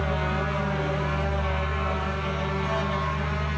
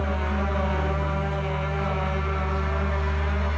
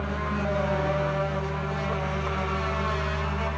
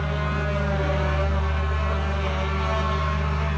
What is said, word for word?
(no speech)